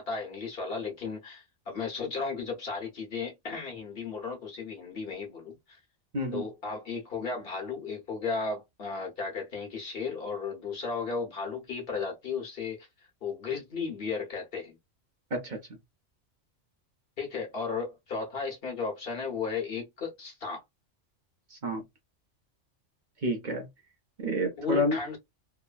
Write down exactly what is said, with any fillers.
था इंग्लिश वाला, लेकिन अब मैं सोच रहा हूँ कि जब सारी चीजें मैं हिंदी बोल रहा हूँ तो उसे भी हिंदी में ही बोलूँ। हम्म तो हम्म। अब एक हो गया भालू, एक हो गया अ, क्या कहते हैं कि शेर, और दूसरा हो गया वो भालू की ही प्रजाति है, उसे वो ग्रिजली बियर कहते हैं। अच्छा अच्छा। ठीक है, और चौथा इसमें जो ऑप्शन है वो है एक सांप। सांप। ठीक है। ये पूरी थोड़ा ना। ठंड